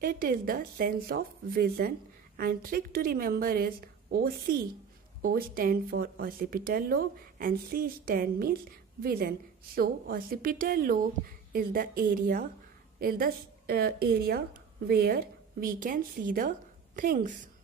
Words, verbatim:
It is the sense of vision, and trick to remember is O C. O stand for occipital lobe and C stand means vision. So occipital lobe is the area is the uh, area where we can see the things.